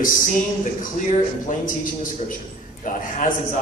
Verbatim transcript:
We've seen the clear and plain teaching of Scripture. God has exalted